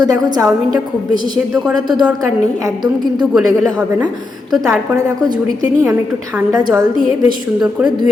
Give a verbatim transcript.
তো দেখো চাউমিনটা খুব বেশি সেদ্ধ করার তো দরকার নেই, একদম কিন্তু গলে গেলে হবে না। তো তারপরে দেখো ঝুড়িতে নিয়ে আমি একটু ঠান্ডা জল দিয়ে বেশ সুন্দর করে ধুয়ে